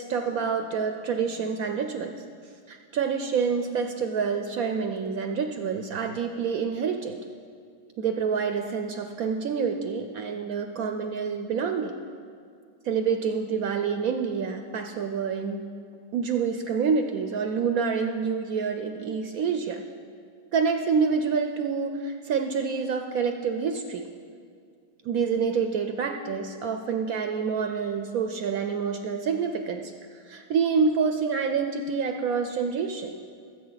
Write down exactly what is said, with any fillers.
Let's talk about uh, traditions and rituals. Traditions, festivals, ceremonies and rituals are deeply inherited. They provide a sense of continuity and uh, communal belonging. Celebrating Diwali in India, Passover in Jewish communities, or Lunar in New Year in East Asia connects individuals to centuries of collective history. These inherited practices often carry moral, social, and emotional significance, reinforcing identity across generations.